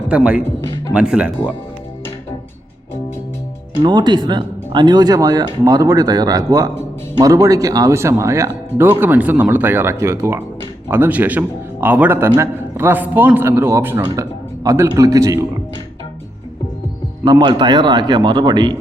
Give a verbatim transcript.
വ്യക്തമായി മനസ്സിലാക്കുക. നോട്ടീസിന് അനുയോജ്യമായ മറുപടി തയ്യാറാക്കുക. മറുപടിക്ക് ആവശ്യമായ ഡോക്യുമെൻറ്റ്സും നമ്മൾ തയ്യാറാക്കി വെക്കുക. അതിനുശേഷം അവിടെ തന്നെ റെസ്പോൺസ് എന്നൊരു ഓപ്ഷനുണ്ട്, അതിൽ ക്ലിക്ക് ചെയ്യുക. നമ്മൾ തയ്യാറാക്കിയ മറുപടി